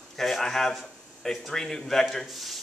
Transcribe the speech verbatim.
Okay, I have a three newton vector.